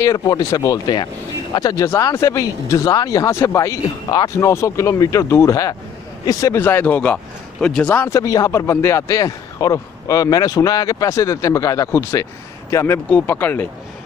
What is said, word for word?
Airport इसे बोलते हैं। अच्छा, जजान से भी, जजान यहाँ से भाई आठ नौ सौ किलोमीटर दूर है, इससे भी ज़ायद होगा। तो जजान से भी यहाँ पर बंदे आते हैं और आ, मैंने सुना है कि पैसे देते हैं बाकायदा खुद से कि हमें को पकड़ ले।